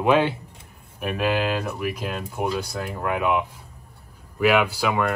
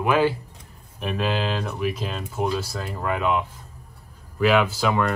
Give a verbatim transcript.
away, and then we can pull this thing right off. We have somewhere